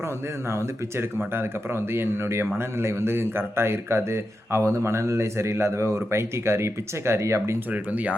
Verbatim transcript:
அப்புறம் வந்து நான் வந்து பிச்சை எடுக்க மாட்டேன். அதுக்கப்புறம் வந்து என்னுடைய மனநிலை வந்து கரெக்டாக இருக்காது. அவள் வந்து மனநிலை சரியில்லாதவ, ஒரு பைத்தியக்காரி, பிச்சைக்காரி அப்படின்னு சொல்லிட்டு வந்து